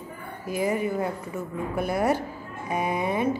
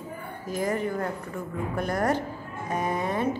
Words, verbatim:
Here you have to do blue color and